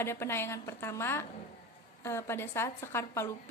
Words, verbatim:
Pada penayangan pertama, eh, pada saat Sekar Palupi